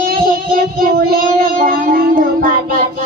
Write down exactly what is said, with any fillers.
থেকে ফুলের গন্ধ পাবে।